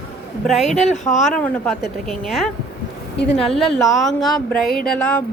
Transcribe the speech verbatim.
Bridal ஹாரம் ஒன்று பார்த்துட்ருக்கீங்க. இது நல்ல லாங்காக பிரைடலாக